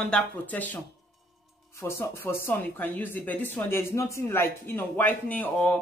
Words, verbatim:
under protection. For sun, for sun you can use it, but this one there is nothing like, you know, whitening or